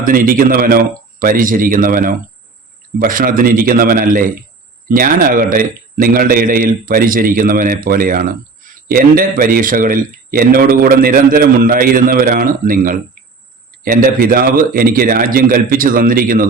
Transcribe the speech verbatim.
ഭക്ഷണത്തിനിരിക്കുന്നവനോ പരിചരിക്കുന്നവനോ? ഭക്ഷണത്തിനിരിക്കുന്നവനല്ലേ. ഞാനാകട്ടെ നിങ്ങളുടെ ഇടയിൽ പരിചരിക്കുന്നവനെ പോലെയാണ്. എൻ്റെ പരീക്ഷകളിൽ എന്നോടുകൂടെ നിരന്തരം ഉണ്ടായിരുന്നവരാണ് നിങ്ങൾ. എൻ്റെ പിതാവ് എനിക്ക് രാജ്യം കൽപ്പിച്ചു തന്നിരിക്കുന്നത്